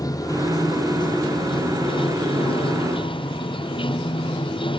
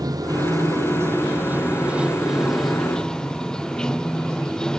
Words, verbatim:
(no speech)